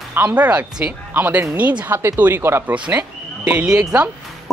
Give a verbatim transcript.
আমরা রাখছি আমাদের নিজ হাতে তৈরি করা প্রশ্নে ডেইলি এক্সাম